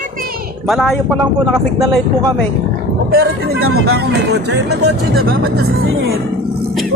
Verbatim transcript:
Malayo pa lang po, naka-signal light po kami. O pero tinignan mo ka kung may kotse. May kotse diba? Ba't nasisingit?